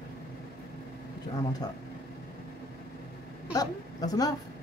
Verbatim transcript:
Put your arm on top. Up. That's enough.